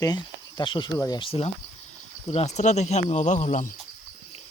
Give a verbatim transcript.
দেখতে তার শ্বশুর বাড়ি আসছিলাম। তো রাস্তাটা দেখে আমি অবাক হলাম,